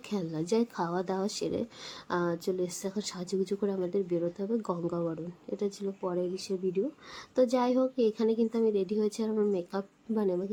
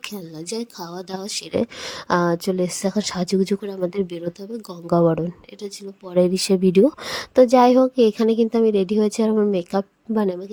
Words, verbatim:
খেলনা যাই খাওয়া দাওয়া সেরে চলে এসেছে, এখন সাজুগুজু করে আমাদের বেরোতে হবে গঙ্গাবরণ। এটা ছিল পরের ইসে ভিডিও। তো যাই হোক, এখানে কিন্তু আমি রেডি হয়েছি আর আমার মেকআপ মানে